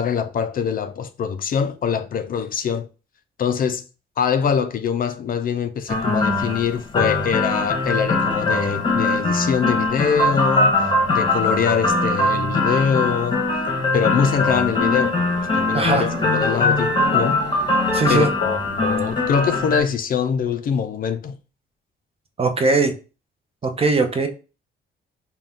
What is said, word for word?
en la parte de la postproducción o la preproducción. Entonces, algo a lo que yo más, más bien me empecé como a definir fue, era el área como de, de edición de video, de colorear este, el video, pero muy centrada en el video, también aparece como del audio, ¿no? Sí, pero, sí. Creo que fue una decisión de último momento. Ok, ok, ok.